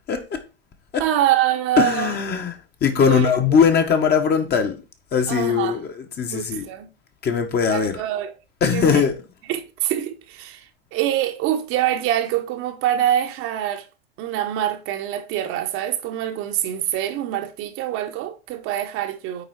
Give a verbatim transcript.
Ah, Y con una buena cámara frontal. Así, ajá, sí, sí, justo. sí. Que me pueda ver. Exacto. Que me... Sí. Eh, uf, llevaría algo como para dejar una marca en la tierra, ¿sabes? Como algún cincel, un martillo o algo que pueda dejar yo